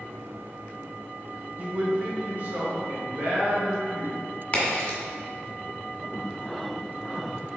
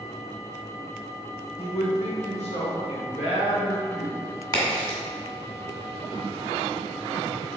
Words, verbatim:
he would think himself in bad repute.